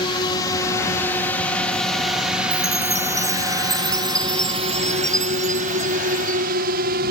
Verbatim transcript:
(no speech)